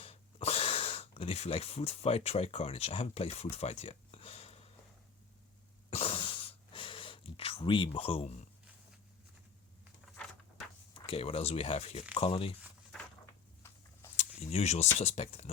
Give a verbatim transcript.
And if you like Food Fight, try Carnage. I haven't played Food Fight yet. Dream Home. Okay, what else do we have here? Colony. Unusual Suspect.